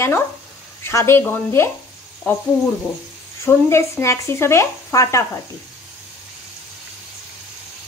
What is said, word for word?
কেন স্বাদে গন্ধে অপূর্ব, সন্ধ্যের স্ন্যাক্স হিসেবে ফাটাফাটি।